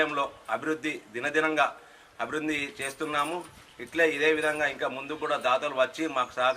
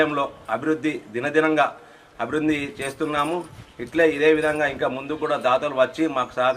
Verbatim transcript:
అభివృద్ధి దినదినంగా అభివృద్ధి చేస్తున్నాము. ఇట్లే ఇదే విధంగా ఇంకా ముందు కూడా దాతలు వచ్చి మాకు